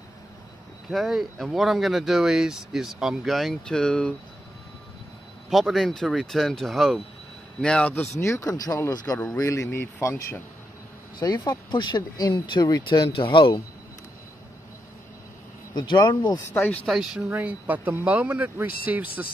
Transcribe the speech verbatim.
Okay, and what I'm going to do is, is I'm going to pop it into return to home. Now this new controller's got a really neat function. So if I push it into return to home, the drone will stay stationary, but the moment it receives the